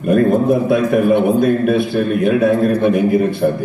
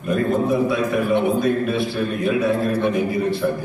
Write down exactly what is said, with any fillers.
ನನಗೆ ಒಂದು ಅರ್ಥ ಆಗ್ತಾ ಇಲ್ಲ, ಒಂದೇ ಇಂಡಸ್ಟ್ರಿಯಲ್ಲಿ ಎರಡು ಆಂಗಲ್ ಇಂದ ಹೆಂಗಿರಕ್ಕೆ ಸಾಧ್ಯ?